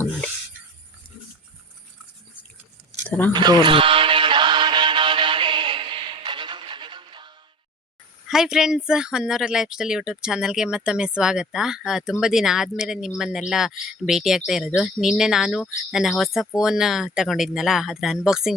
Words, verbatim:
चला road. Hi friends, Honnavar life style YouTube ಚಾನಲ್ಗೆ ಮತ್ತೊಮ್ಮೆ ಸ್ವಾಗತ. ತುಂಬ ದಿನ ಆದಮೇಲೆ ನಿಮ್ಮನ್ನೆಲ್ಲ ಭೇಟಿಯಾಗ್ತಾ ಇರೋದು. ನಿನ್ನೆ ನಾನು ನನ್ನ ಹೊಸ ಫೋನ್ ತಗೊಂಡಿದ್ನಲ್ಲ, ಅದರ ಅನ್ಬಾಕ್ಸಿಂಗ್